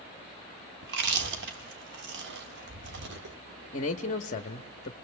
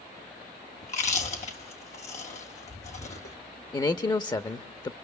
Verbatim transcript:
In eighteen oh seven, the